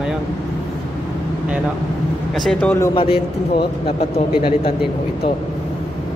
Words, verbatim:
Ngayon, ayan o. Kasi ito luma din din ho, dapat to pinalitan din ho ito.